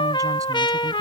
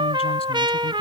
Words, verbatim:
and gentlemen to the